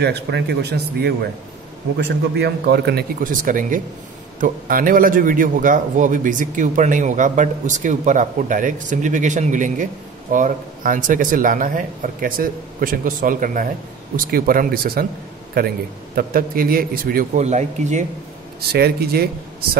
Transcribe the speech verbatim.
जो एक्सपोनेंट के क्वेश्चंस दिए हुए हैं वो क्वेश्चन को भी हम कवर करने की कोशिश करेंगे। तो आने वाला जो वीडियो होगा वो अभी बेसिक के ऊपर नहीं होगा, बट उसके ऊपर आपको डायरेक्ट सिंप्लीफिकेशन मिलेंगे और आंसर कैसे लाना है और कैसे क्वेश्चन को सॉल्व करना है उसके ऊपर हम डिस्कशन करेंगे। तब तक के लिए इस वीडियो को लाइक कीजिए, शेयर कीजिए।